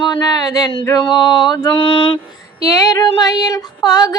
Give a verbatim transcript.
முனதென்று மோதும் ஏறுமையில் பாக